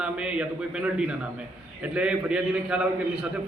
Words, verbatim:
નામે યા તો કોઈ પેનલ્ટીના નામે, એટલે ફરિયાદીને ખ્યાલ આવે કે એમની સાથે